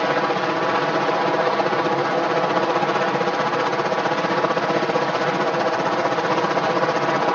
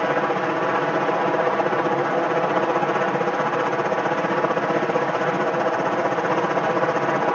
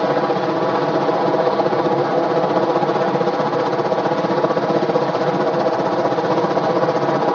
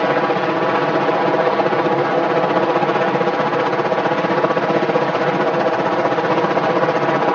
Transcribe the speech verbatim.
(no speech)